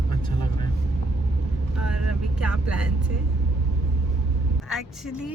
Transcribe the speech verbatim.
अच्छा लग रहा है। और अभी क्या प्लान है एक्चुअली